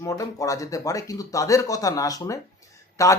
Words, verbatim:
post-mortem করা যেতে পারে, কিন্তু তাদের কথা না শুনে তাদের